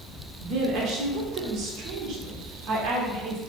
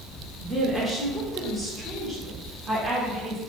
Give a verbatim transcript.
then actually looked at me strangely. I, I,